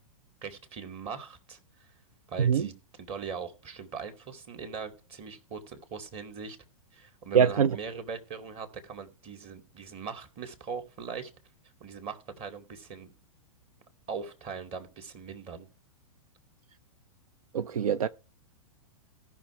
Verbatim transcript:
recht viel Macht, weil Mhm. sie den Dollar ja auch bestimmt beeinflussen in einer ziemlich großen, großen Hinsicht. Und wenn Ja, man halt kann, mehrere Weltwährungen hat, dann kann man diese, diesen Machtmissbrauch vielleicht und diese Machtverteilung ein bisschen aufteilen, damit ein bisschen mindern. okay, ja, da